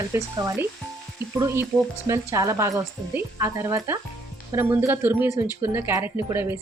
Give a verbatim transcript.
కలిపేసుకోవాలి. ఇప్పుడు ఈ పోపు స్మెల్ చాలా బాగా వస్తుంది. ఆ తర్వాత మనం ముందుగా తురిమేసి ఉంచుకున్న క్యారెట్ని కూడా వేసి